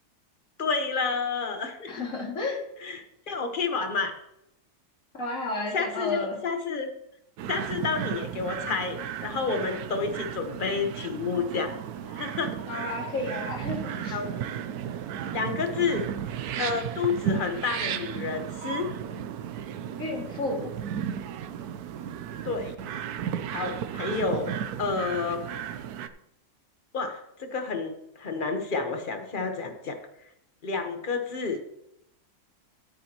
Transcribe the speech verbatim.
对了，这样 OK 玩嘛？好啊好啊，下次就想好了。下次下次到你也给我猜，然后我们都一起准备题目这样。好啊，可以啊。好，两个字，呃，肚子很大的女人是，孕妇。对。好，还有呃，哇，这个很很难想，我想一下要怎样讲。两个字，